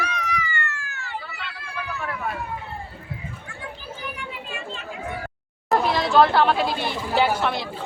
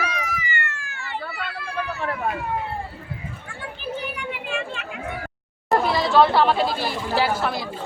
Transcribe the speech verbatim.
জলটা আমাকে দিবি ব্যাগ সমেত।